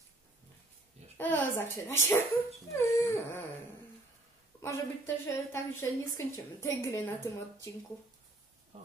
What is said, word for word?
No, zaczyna się. Może być też tak, że nie skończymy tej gry na tym odcinku.